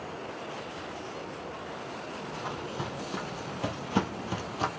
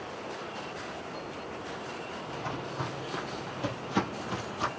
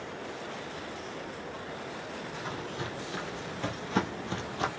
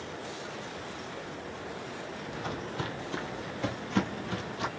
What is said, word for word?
(no speech)